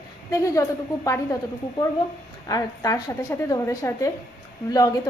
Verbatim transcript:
দেখি যতটুকু পারি ততটুকু করব। আর তার সাথে সাথে তোমাদের সাথে ব্লগে